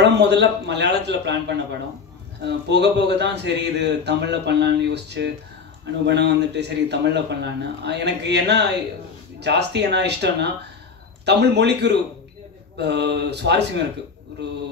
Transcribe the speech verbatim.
படம் முதல்ல மலையாளத்தில் பிளான் பண்ண படம். போக போக தான் சரி இது தமிழில் பண்ணலான்னு யோசிச்சு அனுபவம் வந்துட்டு சரி தமிழில் பண்ணலான்னு. எனக்கு என்ன ஜாஸ்தி என்ன இஷ்டம்னா தமிழ் மொழிக்கு ஒரு சுவாரஸ்யம் இருக்குது. ஒரு